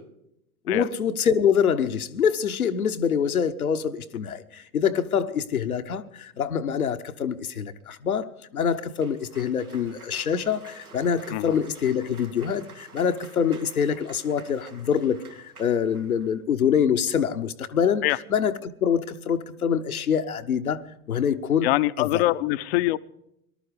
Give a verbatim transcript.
أيوة. وتصير مضرة للجسم. نفس الشيء بالنسبة لوسائل التواصل الاجتماعي، إذا كثرت استهلاكها معناها تكثر من استهلاك الأخبار، معناها تكثر من استهلاك الشاشة، معناها تكثر من استهلاك الفيديوهات، معناها تكثر من استهلاك الأصوات اللي راح تضر لك الأذنين والسمع مستقبلا، أيوة. معناها تكثر وتكثر وتكثر من أشياء عديدة، وهنا يكون يعني أضرار نفسية